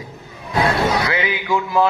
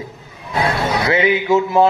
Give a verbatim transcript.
Very good morning.